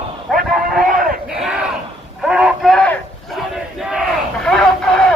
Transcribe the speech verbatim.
What do we want it? Now! Who don't get it? Shut it down! Who don't get it?